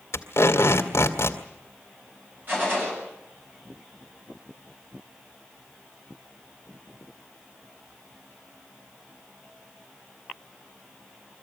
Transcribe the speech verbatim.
(no speech)